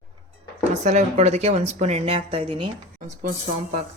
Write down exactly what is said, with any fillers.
ಮಸಾಲೆ ಹುರ್ಕೊಳ್ಳೋದಕ್ಕೆ ಒಂದು ಸ್ಪೂನ್ ಎಣ್ಣೆ ಹಾಕ್ತಾಯಿದ್ದೀನಿ, ಒಂದು ಸ್ಪೂನ್ ಸೋಂಪು ಹಾಕ್ತೀನಿ.